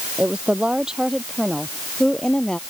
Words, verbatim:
It was the large-hearted colonel who, in a minute,